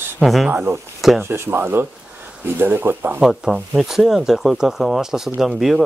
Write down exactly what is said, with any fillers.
מעלות, שש מעלות, ידלק עוד פעם. עוד פעם. מצוין, אתה יכול ככה ממש לעשות גם בירה.